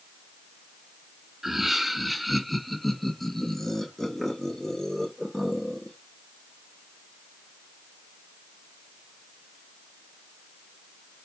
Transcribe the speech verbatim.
(no speech)